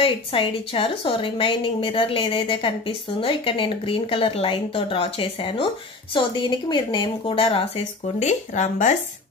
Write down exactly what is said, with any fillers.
It side ఇచ్చారు. So remaining mirror లో ఏదైతే కనిపిస్తుందో ఇక్కడ నేను గ్రీన్ కలర్ లైన్ తో డ్రా చేశాను. సో దీనికి మీరు నేమ్ కూడా రాసేసుకోండి, రంబస్.